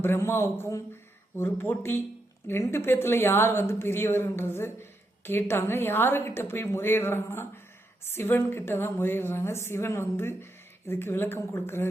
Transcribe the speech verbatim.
பிரம்மாவுக்கும் ஒரு போட்டி, ரெண்டு பேர்த்துல யார் வந்து பெரியவர்ன்றது கேட்டாங்க. யாருக்கிட்ட போய் முறையிடுறாங்கன்னா சிவன் கிட்ட தான் முறையிடுறாங்க. சிவன் வந்து இதுக்கு விளக்கம் கொடுக்குறாரு.